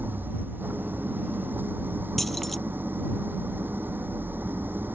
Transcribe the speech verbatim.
(no speech)